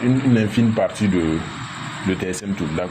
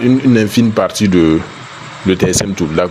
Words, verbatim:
une, une infime partie de, de T S M Tool.